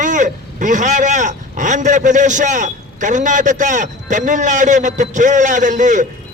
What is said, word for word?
ಬಿಹಾರ, ಆಂಧ್ರ ಪ್ರದೇಶ, ಕರ್ನಾಟಕ, ತಮಿಳುನಾಡು ಮತ್ತು ಕೇರಳದಲ್ಲಿ